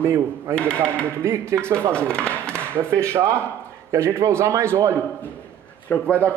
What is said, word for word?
meio, ainda está muito líquido, o que, que você vai fazer? Vai fechar e a gente vai usar mais óleo, que é o que vai dar